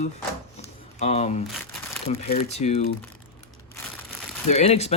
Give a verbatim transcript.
um, compared to, they're inexpensive.